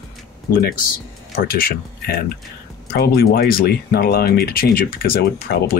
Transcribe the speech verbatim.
Linux partition, and probably wisely not allowing me to change it because that would probably